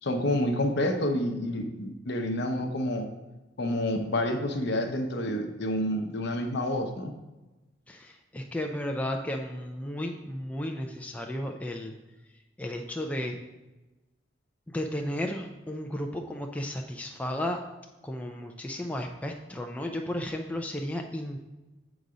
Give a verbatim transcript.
son como muy completos y, y le brindan a uno como, como varias posibilidades dentro de, de un, de una misma voz, ¿no? Es que es verdad que es muy, muy necesario el, el hecho de, de tener un grupo como que satisfaga como muchísimos espectros, ¿no? Yo, por ejemplo, sería